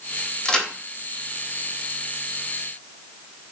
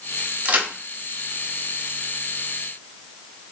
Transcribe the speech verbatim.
(no speech)